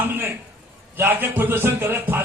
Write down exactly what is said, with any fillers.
जाके प्रदर्शन करे।